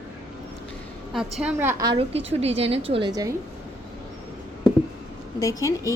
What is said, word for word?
আচ্ছা আমরা আরও কিছু ডিজাইনে চলে যাই। দেখেন